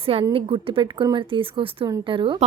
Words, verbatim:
అన్ని గుర్తుపెట్టుకుని మరి తీసుకొస్తూ ఉంటారు.